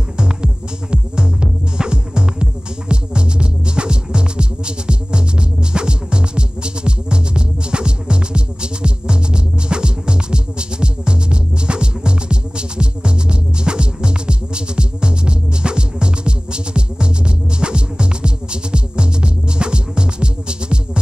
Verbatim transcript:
(no speech)